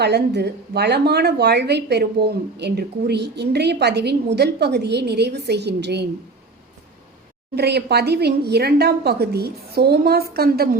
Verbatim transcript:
கலந்து வளமான வாழ்வை பெறுவோம் என்று கூறி இன்றைய பதிவின் முதல் பகுதியை நிறைவு செய்கின்றேன். இன்றைய பதிவின் இரண்டாம் பகுதி சோமாஸ்கந்தம்